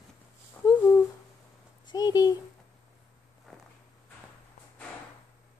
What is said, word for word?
Woohoo! Sadie.